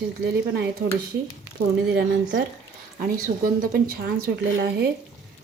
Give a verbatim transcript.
शिजलेली पण आहे थोडीशी फोडणी दिल्यानंतर आणि सुगंध पण छान सुटलेला आहे.